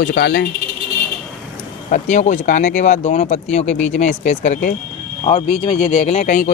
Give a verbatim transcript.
उचका लें। पत्तियों को उचकाने के बाद दोनों पत्तियों के बीच में स्पेस करके और बीच में ये देख लें कहीं